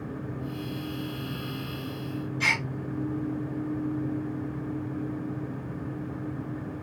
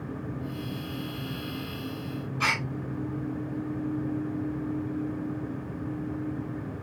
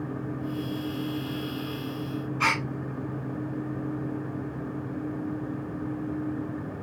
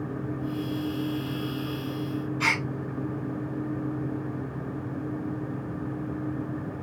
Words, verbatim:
(no speech)